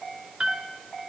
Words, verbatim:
(no speech)